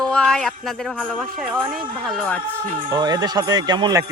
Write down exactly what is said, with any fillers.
দোয়ায় আপনাদের ভালোবাসায় অনেক ভালো আছি। ও এদের সাথে কেমন লাগছে?